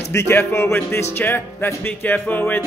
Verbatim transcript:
Let's be careful with this chair. Let's be careful with